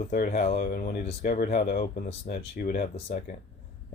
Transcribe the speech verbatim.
the third Hallow, and when he discovered how to open the snitch, he would have the second.